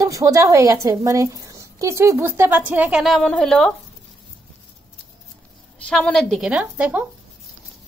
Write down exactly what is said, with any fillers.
একদম সোজা হয়ে গেছে, মানে কিছুই বুঝতে পারছি না কেন এমন হলো। সামনের দিকে না দেখো